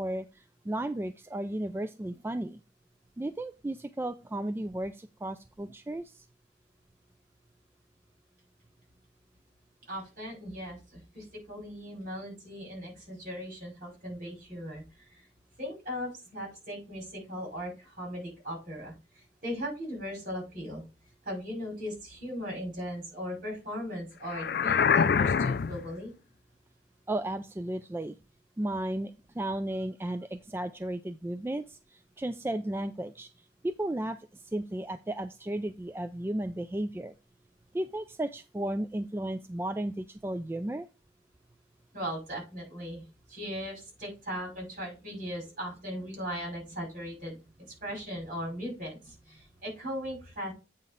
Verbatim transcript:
or line breaks are universally funny. Do you think musical comedy works across cultures? Often, yes, physically, melody and exaggeration help convey humor. Think of slapstick musical or comedic opera. They have universal appeal. Have you noticed humor in dance or performance art being understood globally? Oh, absolutely. Mime, clowning, and exaggerated movements transcend language. People laugh simply at the absurdity of human behavior. Do you think such form influence modern digital humor? Well, definitely. GIFs, TikTok, and short videos often rely on exaggerated expression or movements, echoing classic